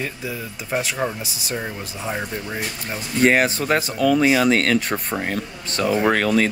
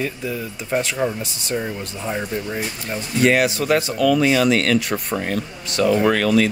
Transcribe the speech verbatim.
The the faster hardware necessary was the higher bit rate, and that was yeah. So that's only on the intra frame. So okay. where you'll need